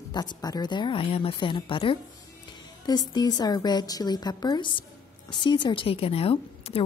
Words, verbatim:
That's butter there. I am a fan of butter. This, these are red chili peppers. Seeds are taken out. They're